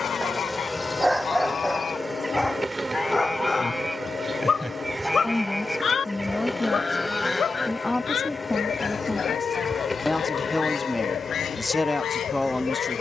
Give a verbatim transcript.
And west and the northwest, the opposite point of the compass. Mounted Helen's mare and set out to call on Mister